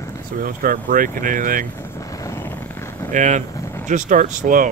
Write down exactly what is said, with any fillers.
so we don't start breaking anything. And just start slow.